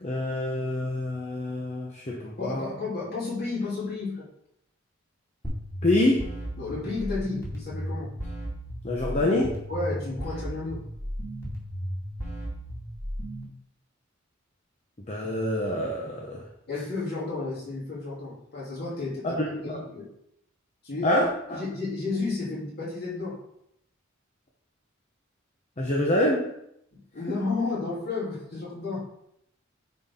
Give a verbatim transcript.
Euh, je sais Oh, pas. quand- quand- pense au pays, pense au pays, frère. Pays? Non, le pays que t'as dit, il s'appelle comment? La Jordanie? Ouais, tu crois que ça vient d'où? Bah, euh, Il y a le fleuve Jordan, là, c'est le fleuve Jordan. Enfin, ça se voit que t'es- t'es- t'as pas regardé. Tu- Hein? Jé- Jé- Jésus s'est fait baptiser dedans. À Jérusalem? Non, dans le fleuve Jordan.